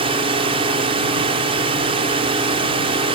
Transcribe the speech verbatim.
(no speech)